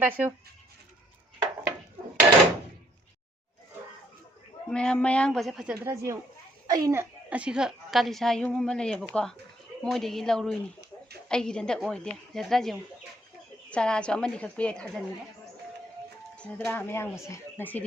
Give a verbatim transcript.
Basu. Mayang mayang base fajadra jiu. Aina asiga kalisa yung uma layabako. Mo degi lawruini. Ai gidanda oide. Jadra jiu. Cara so amani khakpe thajan. Jadra mayang base. Nasi